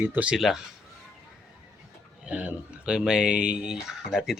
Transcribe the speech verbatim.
Dito sila. Yan. Ako may natin